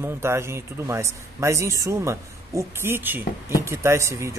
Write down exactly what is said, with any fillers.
montagem e tudo mais. Mas em suma, o kit em que está esse vídeo